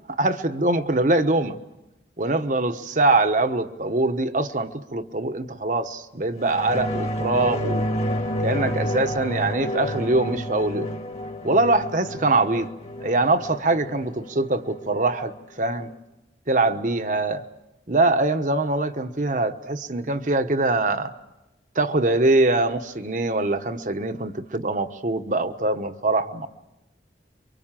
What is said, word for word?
عارف الدومه، كنا بنلاقي دومه ونفضل الساعه اللي قبل الطابور دي اصلا تدخل الطابور انت خلاص بقيت بقى عرق وتراب كانك اساسا يعني ايه في اخر اليوم مش في اول يوم. والله الواحد تحس كان عبيط، يعني ابسط حاجه كان بتبسطك وتفرحك فاهم تلعب بيها. لا ايام زمان والله كان فيها تحس ان كان فيها كده تاخد هديه نص جنيه ولا خمسة جنيه كنت بتبقى مبسوط بقى وطاير من الفرح.